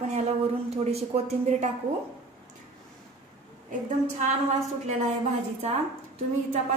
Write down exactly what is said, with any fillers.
आपण याला वरून थोडीशी कोथिंबीर टाकू. एकदम छान वास सुटलेला आहे भाजीचा. तुम्ही चपाती